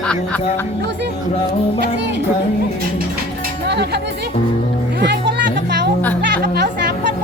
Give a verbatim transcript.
ดูสิเราไม่ไปดูสิให้คนลากกระเป๋าลากกระเป๋าสามคน